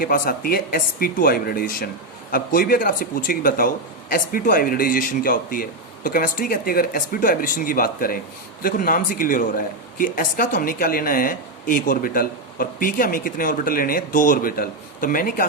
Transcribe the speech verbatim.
के पास आती है एस पी टू हाइब्रिडाइजेशन। अब कोई भी अगर आपसे पूछे कि बताओ एस पी टू हाइब्रिडाइजेशन क्या होती है, तो केमिस्ट्री कहती है अगर एस पी टू हाइब्रिडेशन की बात करें तो देखो नाम से क्लियर हो रहा है कि एस का तो हमने क्या लेना है एक ऑर्बिटल, और पी के हमें कितने ऑर्बिटल लेने हैं दो ऑर्बिटल। तो मैंने क्या